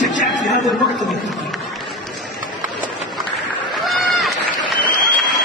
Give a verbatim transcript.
في هذا الوقت